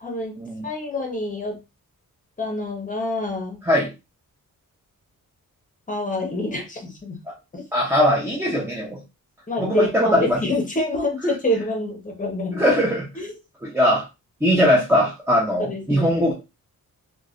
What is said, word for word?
多分最後に寄ったのが、はい。ハワイに出しあ、ハワイいいですよね、でも。まあ、僕も行ったことありますけど。定番っちゃ定番のところが。いや、いいじゃないですか。あの、日本語